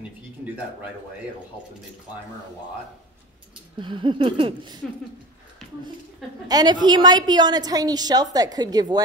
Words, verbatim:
And if you can do that right away, it'll help the mid-climber a lot. And if he might be on a tiny shelf that could give way.